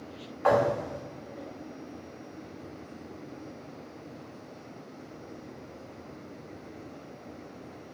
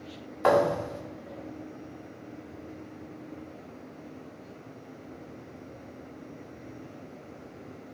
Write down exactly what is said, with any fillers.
(no speech)